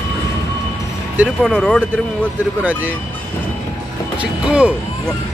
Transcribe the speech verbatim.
திருப்பணும் road திரும்பும்போது திருப்புறாச்சு சிக்கு